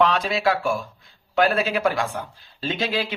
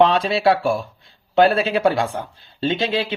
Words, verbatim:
पांचवें का क। पहले देखेंगे परिभाषा, लिखेंगे कि